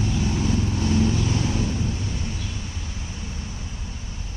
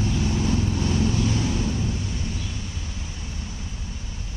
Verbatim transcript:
(no speech)